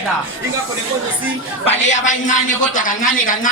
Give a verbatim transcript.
Inga kule kozo si, pale ya ba ingane kota kangane kangane.